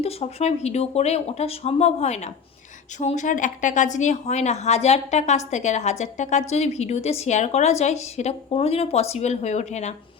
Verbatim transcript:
কিন্তু সবসময় ভিডিও করে ওটা সম্ভব হয় না। সংসার একটা কাজ নিয়ে হয় না, হাজারটা কাজ থাকে, আর হাজারটা কাজ যদি ভিডিওতে শেয়ার করা যায় সেটা কোনোদিনও পসিবল হয়ে ওঠে না।